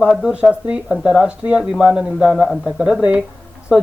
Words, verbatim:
ಬಹದ್ದೂರ್ ಶಾಸ್ತ್ರಿ ಅಂತಾರಾಷ್ಟ್ರೀಯ ವಿಮಾನ ನಿಲ್ದಾಣ ಅಂತ ಕರೆದ್ರೆ